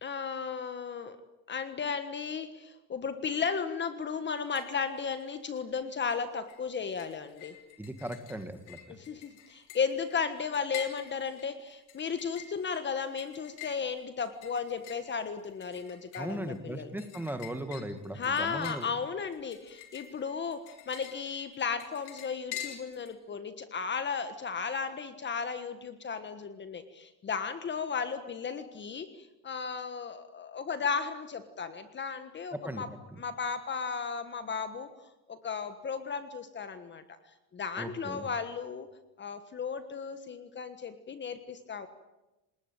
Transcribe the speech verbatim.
ఆహ్, అంటే అండి, ఇప్పుడు పిల్లలున్నప్పుడు మనం అట్లాంటియన్నీ చూడడం చాలా తక్కువ చేయాలండి. ఇది కరెక్ట్ అండి అసలక. ఎందుకంటే వాళ్ళేమంటారంటే, "మీరు చూస్తున్నారు గదా! మేము చూస్తే ఏంటి తప్పు" అని జెప్పేసి అడుగుతున్నారు ఈ మధ్య కాలంలో అవునండి. పిల్లలు. ప్రశ్నిస్తున్నారు వాళ్ళు గూడా ఆ! ఇప్పుడసలు గమనలేదు. అవునండి. ఇప్పుడు మనకి ప్లాట్‌ఫార్మ్స్‌లో యూట్యూబ్ ఉందనుకోండి. చాలా, చాలా అంటే చాలా యూట్యూబ్ ఛానెల్స్ ఉంటున్నాయి. దాంట్లో వాళ్ళు పిల్లలకి ఆహ్, ఒక ఉదాహరణ చెప్తాను. ఎట్లా అంటే ఒక చెప్పండి. మా చెప్పండి. మా పాప, మా బాబు ఒక ప్రోగ్రామ్ చూస్తారనమాట. దాంట్లో ఓకే. వాళ్ళు ఆహ్, ఫ్లోట్, సింక్ అని చెప్పి నేర్పిస్తా